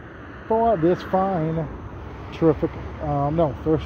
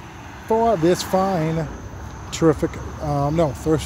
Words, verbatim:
for this fine, terrific, um, no, first